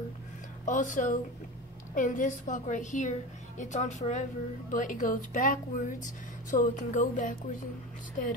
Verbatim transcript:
Also, in this block right here, it's on forever, but it goes backwards, so it can go backwards instead.